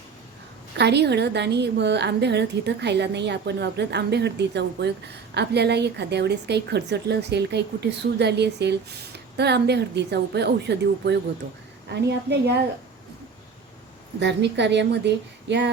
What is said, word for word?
काळी हळद आणि आंबे हळद इथं खायला नाही आपण वापरत. आंबे हळदीचा उपयोग आपल्याला एखाद्या वेळेस काही खरचटलं असेल, काही कुठे सूज आली असेल तर आंबे हळदीचा उपयोग औषधी उपयोग होतो. आणि आपल्या या धार्मिक कार्यामध्ये या